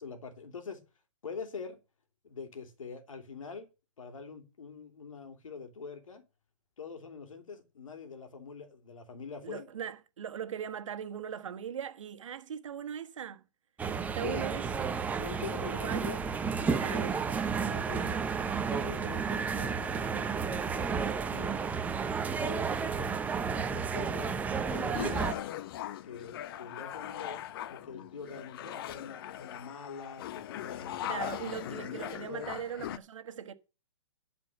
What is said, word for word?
Esa es la parte. Entonces, puede ser de que este, al final, para darle un, un, una, un giro de tuerca, todos son inocentes, nadie de la familia, de la familia fue. Lo, na, lo, lo quería matar ninguno de la familia y, ah, sí, está bueno esa. Está bueno esa. Claro, y lo, lo que lo quería matar era una persona que se quería